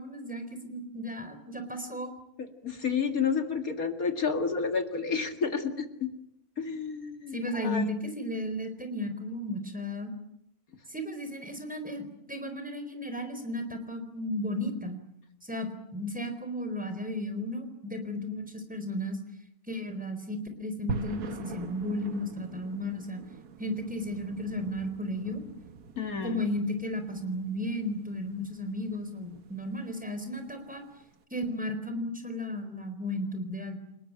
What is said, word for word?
Vamos, ya que sí, ya, ya pasó. Sí, yo no sé por qué tanto chavo solo en el colegio. Sí, pues hay gente Ay, que sí le, le tenía como mucha... Sí, pues dicen, es una, de, de igual manera en general es una etapa bonita. O sea, sea como lo haya vivido uno, de pronto muchas personas que de verdad sí tristemente les hicieron bullying, los trataron mal, o sea, gente que dice yo no quiero saber nada del colegio, como hay mm, gente que la pasó muy bien, tuvieron muchos amigos o normal, o sea, es una etapa que marca mucho la, la juventud de alguien.